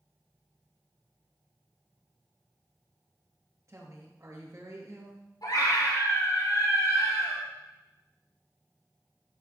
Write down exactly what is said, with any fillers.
Tell me, are you very ill?